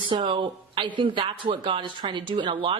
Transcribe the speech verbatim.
So I think that's what God is trying to do in a lot